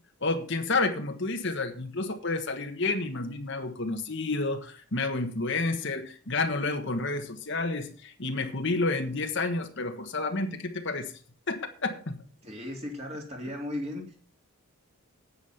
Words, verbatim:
O quién sabe, como tú dices, incluso puede salir bien y más bien me hago conocido, me hago influencer, gano luego con redes sociales y me jubilo en diez años, pero forzadamente. ¿Qué te parece? Sí, sí, claro, estaría muy bien.